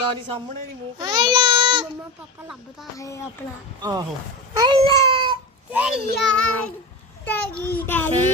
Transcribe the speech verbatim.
ਨਹੀਂ ਸਾਹਮਣੇ ਨਹੀਂ ਮੂੰਹ ਹੈਲੋ ਮੰਮਾ ਪਾਪਾ ਲੱਭਦਾ ਹੈ ਆਪਣਾ ਆਹੋ ਹੈਲੋ ਤੇ ਯਾਰ ਤੇ